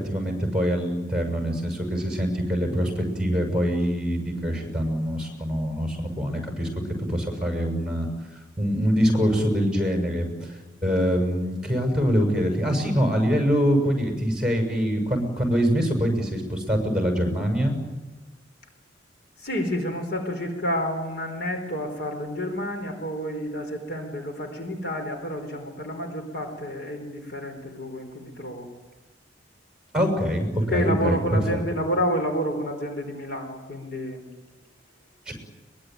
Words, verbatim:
effettivamente poi all'interno, nel senso che se senti che le prospettive poi di crescita non, non sono, non sono buone, capisco che tu possa fare una, un, un discorso del genere. Ehm, che altro volevo chiederti? Ah sì, no, a livello, come dire, ti sei, quando, quando hai smesso poi ti sei spostato dalla Germania? Sì, sì, sono stato circa un annetto a farlo in Germania, poi da settembre lo faccio in Italia, però diciamo per la maggior parte è indifferente il luogo in cui mi trovo. Ah, ok, ok, Perché lavoro ok, con aziende, perfetto. lavoravo e lavoro con aziende di Milano, quindi C-